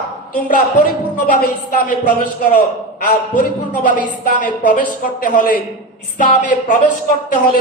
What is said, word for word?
তোমরা পরিপূর্ণভাবে ইসলামে প্রবেশ করো। আর পরিপূর্ণভাবে ইসলামে প্রবেশ করতে হলে ইসলামে প্রবেশ করতে হলে